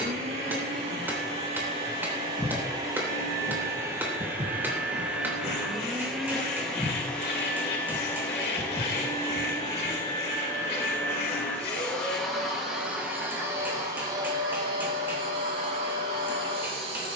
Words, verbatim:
(no speech)